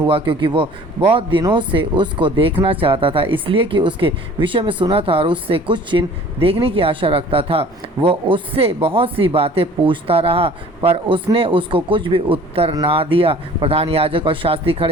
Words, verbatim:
हुआ क्योंकि वो बहुत दिनों से उसको देखना चाहता था, इसलिए कि उसके विषय में सुना था और उससे कुछ चिन्ह देखने की आशा रखता था। वो उससे बहुत सी बातें पूछता रहा पर उसने उसको कुछ भी उत्तर ना दिया। प्रधान याजक और शास्त्री खड़े